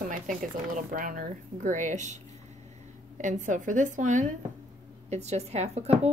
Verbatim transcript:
I think is a little browner grayish. And so for this one, it's just half a cup of